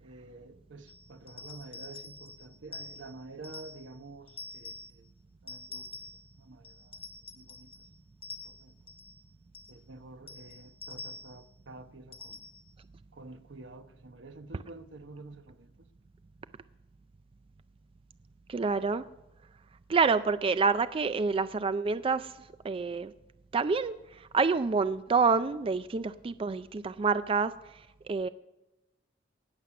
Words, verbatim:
Eh, pues para trabajar la madera es importante. eh, La madera, digamos, que, que usando, que es una madera que es muy bonita, es correcta. Es mejor eh, tratar cada, cada pieza con, con el cuidado que se merece. Entonces podemos tener muy buenas herramientas. Claro. Claro, porque la verdad que eh, las herramientas eh, también hay un montón de distintos tipos, de distintas marcas. eh,